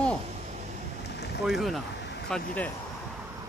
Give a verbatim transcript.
こういう風な感じで